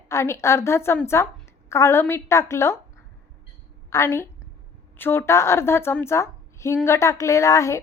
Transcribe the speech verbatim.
आणि अर्धा चमचा काळं मीठ टाकलं आणि छोटा अर्धा चमचा हिंग टाकलेला आहे.